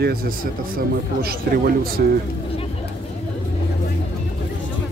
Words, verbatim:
Здесь это самая площадь Революции.